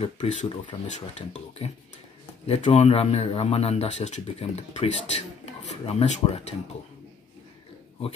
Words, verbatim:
the priesthood of Rameswara temple. Okay. Later on, Ram Ramananda Shastri became the priest of Rameswara temple.